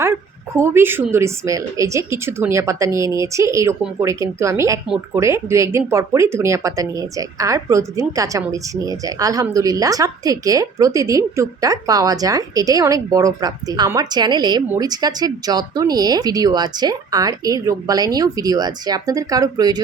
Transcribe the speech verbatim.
আর খুবই সুন্দর স্মেল। এই যে কিছু ধনিয়া পাতা নিয়ে নিয়েছি, এইরকম করে কিন্তু আমি এক মুঠ করে দু একদিন পরপরই ধনিয়া পাতা নিয়ে যাই, আর প্রতিদিন কাঁচামরিচ নিয়ে যাই। আলহামদুলিল্লাহ ছাদ থেকে প্রতিদিন টুকটাক পাওয়া যায়, এটাই অনেক বড় প্রাপ্তি। আমার চ্যানেলে মরিচ গাছের যত্ন নিয়ে ভিডিও আছে, আর এর রোগবালাই নিয়েও ভিডিও আছে। আপনাদের কারো প্রয়োজন